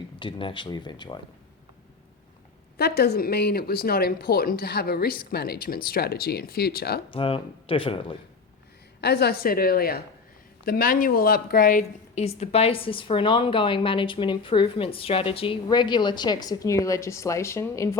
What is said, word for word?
didn't actually eventuate. That doesn't mean it was not important to have a risk management strategy in future. Uh, definitely. As I said earlier, the manual upgrade is the basis for an ongoing management improvement strategy, regular checks of new legislation, involving